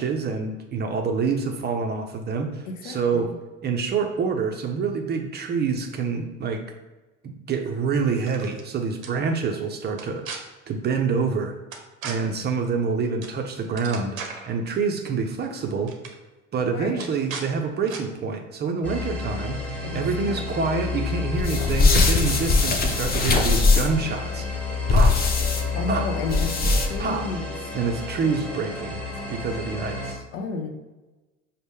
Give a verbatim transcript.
and you know all the leaves have fallen off of them. So Exactly. in short order, some really big trees can like get really heavy. So these branches will start to to bend over, and some of them will even touch the ground. And trees can be flexible, but Right. eventually they have a breaking point. So in the wintertime, everything is quiet, you can't hear anything, but then in the distance you start to hear these gunshots. Pop, Oh, pop, and just pop. trees. And it's trees breaking because of the ice. Oh,